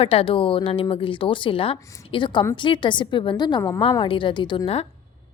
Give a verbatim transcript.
But ಅದು ನಾನು ನಿಮಗೆ ಇಲ್ಲಿ ತೋರಿಸಿಲ್ಲ. ಇದು ಕಂಪ್ಲೀಟ್ ರೆಸಿಪಿ ಬಂದು ನಮ್ಮಮ್ಮ ಮಾಡಿರೋದು ಇದನ್ನು.